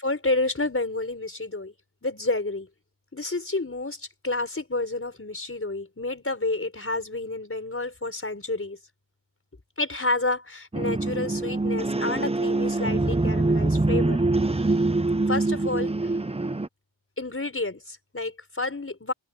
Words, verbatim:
for traditional Bengali mishri doi with jaggery. This is the most classic version of mishri doi, made the way it has been in Bengal for centuries. It has a natural sweetness and a creamy, slightly caramelized flavor. First of all, ingredients like one, li- one